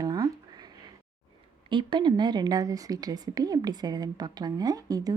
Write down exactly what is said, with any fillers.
இப்போ நம்ம ரெண்டாவது ஸ்வீட் ரெசிபி எப்படி செய்கிறதுன்னு பார்க்கலாங்க. இது